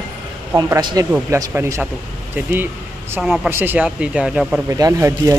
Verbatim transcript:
kompresnya dua belas banding satu. Jadi sama persis ya, tidak ada perbedaan. Hadiah